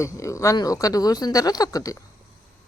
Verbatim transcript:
one ఒకటి కూర్చున్న తర్వాత ఒక్కటి